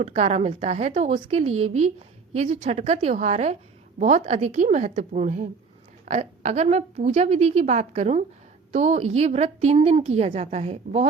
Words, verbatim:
छुटकारा मिलता है, तो उसके लिए भी ये जो छठ का त्योहार है बहुत अधिक ही महत्वपूर्ण है। अगर मैं पूजा विधि की बात करूं तो ये व्रत तीन दिन किया जाता है। बहुत